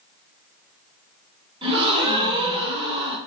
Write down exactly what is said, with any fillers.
(no speech)